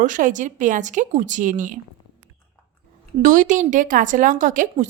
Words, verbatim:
বড় সাইজের পেঁয়াজকে কুচিয়ে নিয়ে দুই তিনটে কাঁচা লঙ্কাকে কুচিয়ে